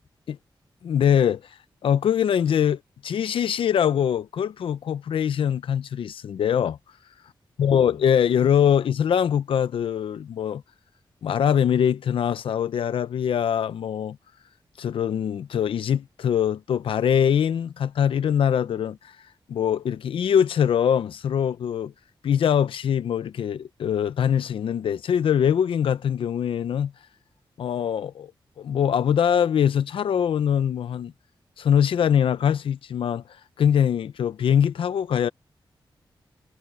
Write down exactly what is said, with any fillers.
이- 네, 어, 거기는 이제 지씨씨라고 걸프 코퍼레이션 컨트리스인데요. 뭐, 예, 여러 이슬람 국가들, 뭐, 뭐 아랍에미레이트나 사우디아라비아, 뭐 저런 저 이집트 또 바레인, 카타르 이런 나라들은 뭐 이렇게 이유처럼 서로 그 비자 없이 뭐 이렇게 어, 다닐 수 있는데 저희들 외국인 같은 경우에는 어 뭐 아부다비에서 차로는 뭐 한 서너 시간이나 갈 수 있지만 굉장히 저 비행기 타고 가야